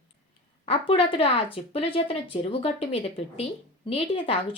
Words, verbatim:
అప్పుడు అతడు ఆ చెప్పుల జతను చెరువుగట్టు మీద పెట్టి నీటిని తాగుచు